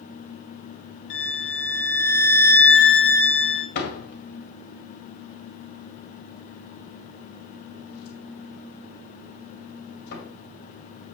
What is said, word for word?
(no speech)